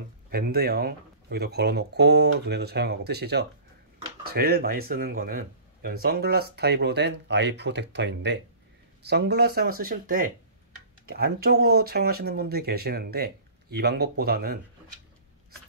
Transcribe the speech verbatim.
밴드형 여기도 걸어놓고 눈에도 촬영하고 쓰시죠. 제일 많이 쓰는 거는 이런 선글라스 타입으로 된 아이 프로텍터인데, 선글라스만 쓰실 때 안쪽으로 착용하시는 분들이 계시는데 이 방법보다는